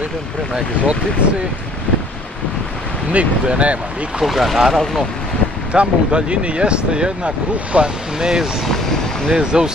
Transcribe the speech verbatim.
Idem prema egzotici, nigde nema nikoga, naravno. Tamo u daljini jeste jedna grupa nez, nezaustavljena.